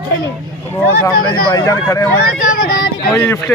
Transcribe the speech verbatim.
वो सामने जी भाईजान खड़े हुए हैं, कोई